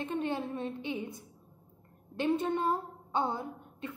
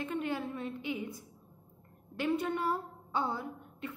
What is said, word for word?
Second rearrangement is Demjanov or